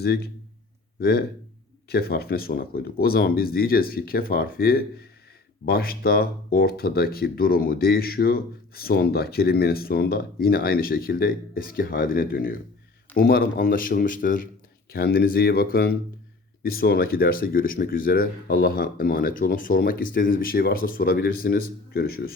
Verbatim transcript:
ve kef harfini sona koyduk. O zaman biz diyeceğiz ki kef harfi başta ortadaki durumu değişiyor. Sonda, kelimenin sonunda yine aynı şekilde eski haline dönüyor. Umarım anlaşılmıştır. Kendinize iyi bakın. Bir sonraki derste görüşmek üzere. Allah'a emanet olun. Sormak istediğiniz bir şey varsa sorabilirsiniz. Görüşürüz.